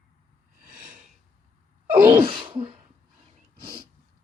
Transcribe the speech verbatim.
Oof.